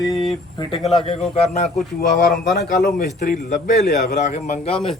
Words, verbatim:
fitting ਲਾ ਕੇ ਕੋ ਕਰਨਾ, ਕੋਈ ਚੂਆ ਵਾਰ ਹੁੰਦਾ ਨਾ, ਕੱਲ ਉਹ ਮਿਸਤਰੀ ਲੱਭੇ ਲਿਆ, ਫਿਰ ਆ ਕੇ ਮੰਗਾ ਮਿਸਤਰੀ